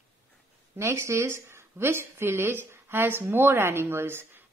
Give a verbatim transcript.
Next is, which village has more animals?